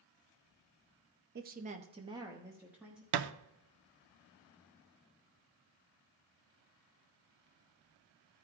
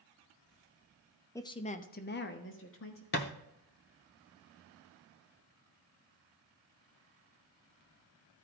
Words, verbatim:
If she meant to marry Mister Twainton.